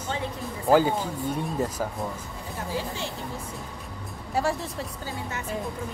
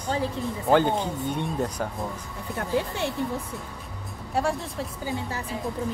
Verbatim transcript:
Olha que linda essa Olha rosa. Olha que linda essa rosa. Vai ficar perfeito em você. Leva as duas para te experimentar assim, é. um compromisso.